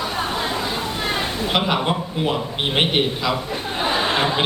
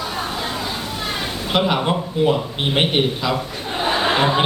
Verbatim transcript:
เขาถามว่าหมวกมีไหมเอกครับ